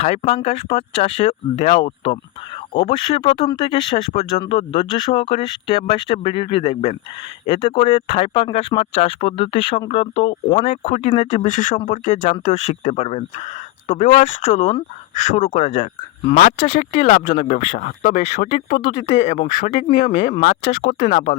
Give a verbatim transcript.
খাই পাঙ্গাস মাছ চাষে দেওয়া উত্তম। অবশ্যই প্রথম থেকে শেষ পর্যন্ত ধৈর্য সহকারে স্টেপ বাই স্টেপ ভিডিওটি দেখবেন। এতে করে থাই পাঙ্গাস মাছ চাষ পদ্ধতি সংক্রান্ত অনেক খুঁটিনাটি বিষয় সম্পর্কে জানতে ও শিখতে পারবেন। তো ভিউয়ার্স, চলুন শুরু করা যাক। মাছ চাষ একটি লাভজনক ব্যবসা, তবে সঠিক পদ্ধতিতে এবং সঠিক নিয়মে মাছ চাষ করতে না পারলে